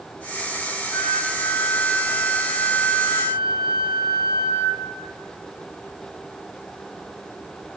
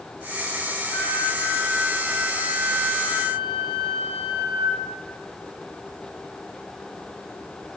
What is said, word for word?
(no speech)